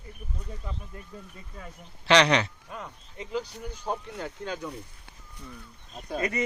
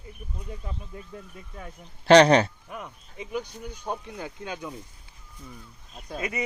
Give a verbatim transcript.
একটু প্রজেক্ট আপনি দেখবেন, দেখতে আসেন। হ্যাঁ হ্যাঁ হ্যাঁ, এগুলো শুনে সব কিনা কিনা জমি। হুম আচ্ছা।